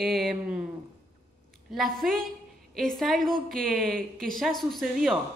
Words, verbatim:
Eh, la fe es algo que, que ya sucedió.